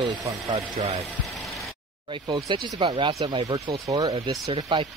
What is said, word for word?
Really fun car to drive. Alright folks, that just about wraps up my virtual tour of this certified